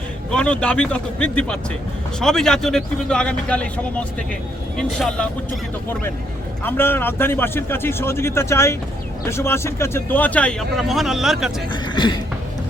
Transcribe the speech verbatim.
গণদাবি তত বৃদ্ধি পাচ্ছে। সবই জাতীয় নেতৃবৃন্দ আগামীকাল এই সমাবেশ থেকে ইনশাআল্লাহ উচ্চকিত করবেন। আমরা রাজধানীবাসীর কাছেই সহযোগিতা চাই, দেশবাসীর কাছে দোয়া চাই, আপনারা মহান আল্লাহর কাছে